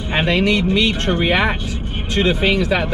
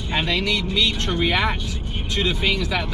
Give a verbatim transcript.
and they need me to react to the things that